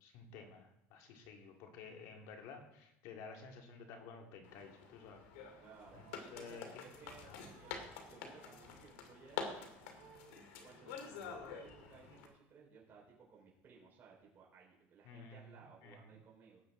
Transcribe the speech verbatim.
sin tema, así seguido, porque en verdad te da la sensación de estar jugando Tenkaichi, tú sabes. Gra- Entonces, que- Es que a poquito también que estoy es- cuando What is up, bro? Tenkaichi dos y tres, yo estaba tipo con mis primos, ¿sabes? Tipo, ahí, la gente al lado jugando ahí ujú, conmigo.